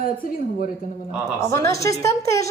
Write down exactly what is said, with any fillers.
Це він говорить, а не вона. Ага, а вона щось там теж